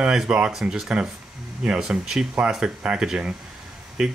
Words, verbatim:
a nice box and just kind of, you know, some cheap plastic packaging, it